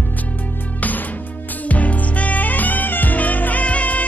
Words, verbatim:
(no speech)